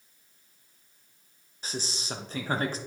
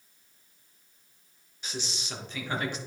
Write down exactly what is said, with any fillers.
This is something unexpected.